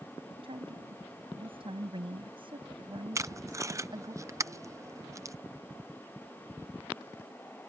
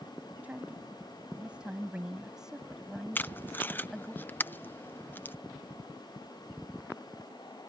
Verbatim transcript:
This time bringing us right as a